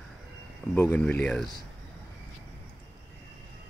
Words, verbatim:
bougainvilleas.